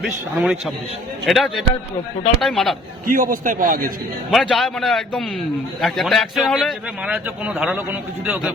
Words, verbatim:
বিশ আনুমানিক ছাব্বিশ। এটা এটা টোটালটাই মার্ডার। কি অবস্থায় পাওয়া গেছে? মানে যায় মানে একদম একটা অ্যাক্সিডেন্ট হলে মারার কোনো ধারালো কোনো কিছুতে